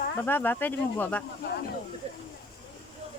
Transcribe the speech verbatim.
Bababa, pwede mo bumaba.